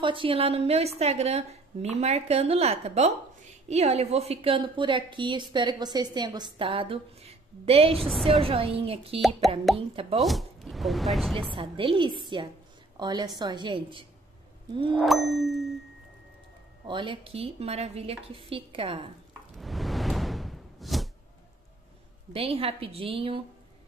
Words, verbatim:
fotinha lá no meu Instagram, me marcando lá, tá bom? E olha, eu vou ficando por aqui, espero que vocês tenham gostado. Deixe o seu joinha aqui pra mim, tá bom? E compartilhe essa delícia. Olha só, gente. Hum, olha que maravilha que fica. Bem rapidinho.